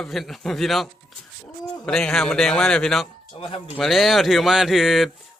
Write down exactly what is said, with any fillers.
เป็นพี่น้องมาแดงหามาแดงมาเลยพี่น้องมาแล้วถือมาถือ